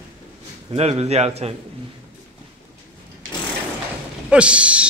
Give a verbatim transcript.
نلبس دي على ثاني.